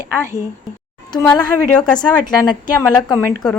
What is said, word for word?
आहे। तुम्हाला हा व्हिडिओ कसा वाटला नक्की आम्हाला कमेंट करून